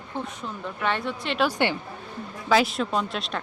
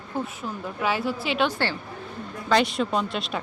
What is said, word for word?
খুব সুন্দর, প্রাইস হচ্ছে এটাও সেম বাইশশো পঞ্চাশ টাকা।